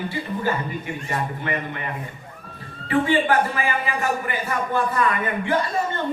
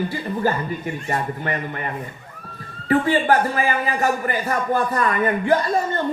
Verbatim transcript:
Itu bukan cerita kemayang-mayangnya. Dupian bat kemayangnya kau perek sapu asanya. Biarlah